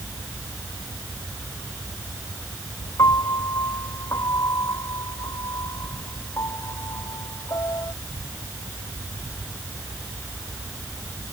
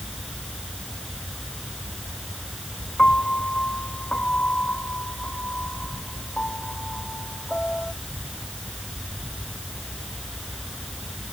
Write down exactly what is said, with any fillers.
(no speech)